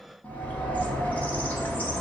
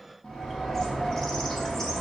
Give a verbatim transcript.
(no speech)